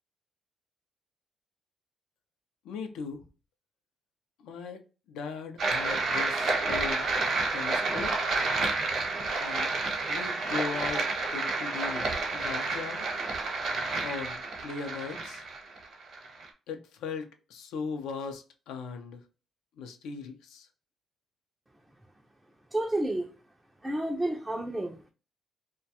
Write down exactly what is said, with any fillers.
Me too. My dad had this rule in the school. Uh, we'd go out into the backyard on clear nights. It felt so vast and mysterious. Totally. And have been humbling.